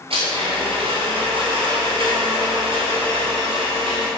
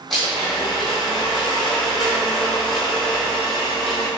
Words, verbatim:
(no speech)